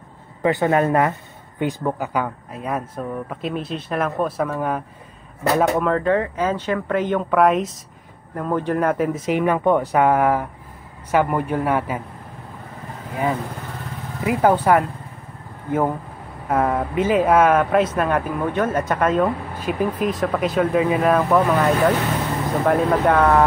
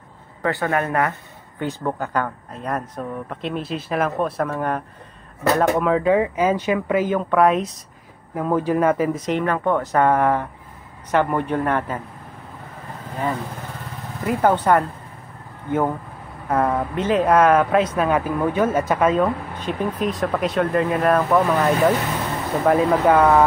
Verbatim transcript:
personal na Facebook account. Ayan. So, paki-message na lang po sa mga balak umorder. And syempre yung price ng module natin, the same lang po sa sub-module natin. Ayan. three thousand yung uh, bili, uh, price ng ating module at saka yung shipping fee. So, paki-shoulder nyo na lang po mga idol. So, bali mag- uh,